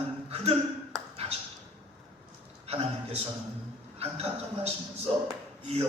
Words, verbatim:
그들 다시 하나님께서는 안타까워하시면서